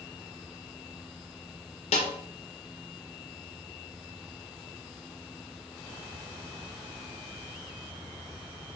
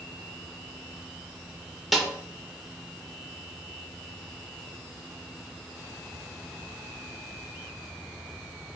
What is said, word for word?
(no speech)